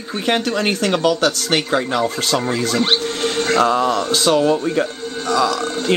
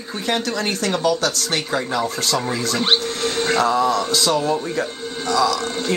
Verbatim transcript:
We can't do anything about that snake right now for some reason. Uh, so what we got, uh, you